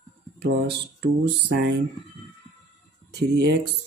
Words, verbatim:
plus two sine three x